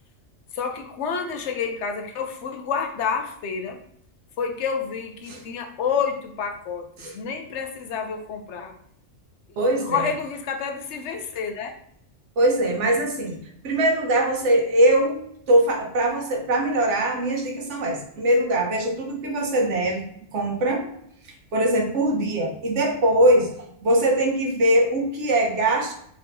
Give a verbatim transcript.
Só que quando eu cheguei em casa, que eu fui guardar a feira, foi que eu vi que tinha oito pacotes. Nem precisava eu comprar. Pois correndo o risco até de se vencer, né? Pois é, mas assim, em primeiro lugar, você, eu tô para você, para melhorar, minhas dicas são essas. Em primeiro lugar, veja tudo que você deve, compra, por exemplo, por dia. E depois, você tem que ver o que é gasto